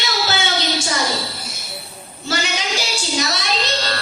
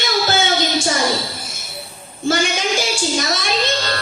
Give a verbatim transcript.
ఉపయోగించాలి. మనకంటే చిన్నవారిని